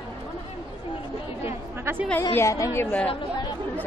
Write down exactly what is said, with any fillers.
Oke, makasih banyak. Iya, thank you, Mbak.